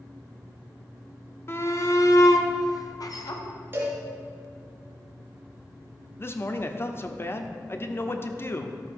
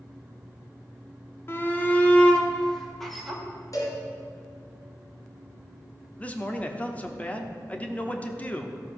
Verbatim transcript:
This morning I felt so bad, I didn't know what to do.